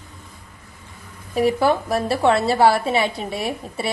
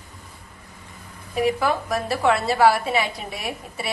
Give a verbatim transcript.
ഇതിപ്പോൾ വെന്ത് കുഴഞ്ഞ ഭാഗത്തിനായിട്ടുണ്ട്. ഇത്രയും